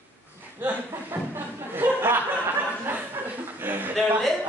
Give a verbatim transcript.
They're living.